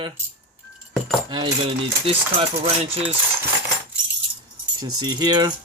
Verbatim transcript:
Uh, you're gonna need this type of wrenches. You can see here